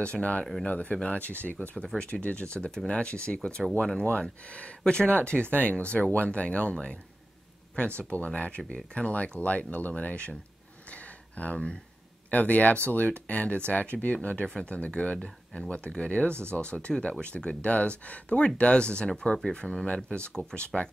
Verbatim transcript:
this or not, or know the Fibonacci sequence, but the first two digits of the Fibonacci sequence are one and one, which are not two things, they're one thing only, principle and attribute, kind of like light and illumination. Um, of the absolute and its attribute, no different than the good, and what the good is, is also too that which the good does. The word does is inappropriate from a metaphysical perspective.